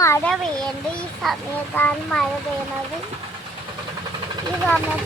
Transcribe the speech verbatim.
മഴ പെയ്യേണ്ട ഈ സമയത്താണ് മഴ പെയ്യുന്നത്. ഈ സമയത്ത്